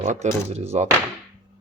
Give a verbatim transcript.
Давайте розрізати.